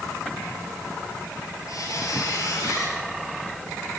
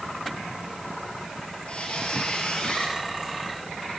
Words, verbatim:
(no speech)